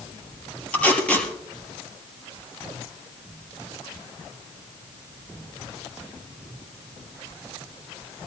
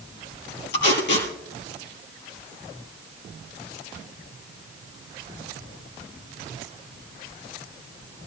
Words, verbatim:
(no speech)